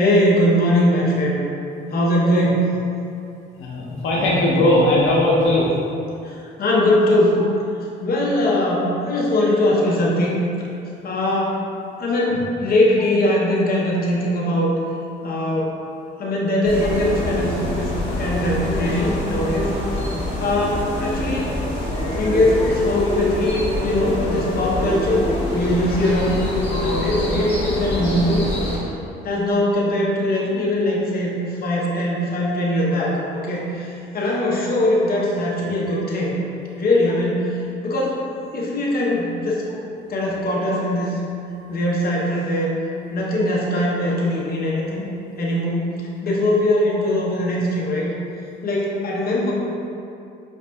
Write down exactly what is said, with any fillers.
Hey, good morning, my friend. How's it going? Fine, thank you, bro. And how about you? I'm good too. Well, uh, I just wanted to ask you something. Uh, I mean, lately I've been kind of thinking about. Uh, I mean, there, there, there is kind of this kind of reputation nowadays. Uh, I feel in this so quickly, you know, this pop culture we we see around nowadays, series and movies, as now compared to like even like say five, ten, five to ten years back. Okay, and I'm not sure if that's actually a good thing. Really, I mean, because if we can just kind of caught us in this weird cycle where nothing has time to actually mean anything anymore before we are into the, to the next thing, right? Like I remember